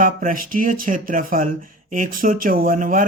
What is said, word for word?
का पृष्ठीय क्षेत्रफल एक सौ चौवन वर्ग